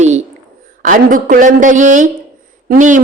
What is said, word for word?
அன்பு குழந்தையே, நீ